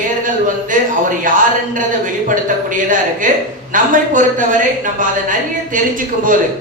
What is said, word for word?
பெயர்கள் வந்து அவர் யாருன்றதை வெளிப்படுத்தக்கூடியதா இருக்கு. நம்மை பொறுத்தவரை நம்ம அதை நிறைய தெரிஞ்சுக்கும் போது